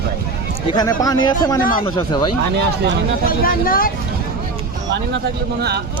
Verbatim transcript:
এখানে পানি আছে মানে মানুষ আছে ভাই, পানি আসলে পানি না থাকলে মনে হয়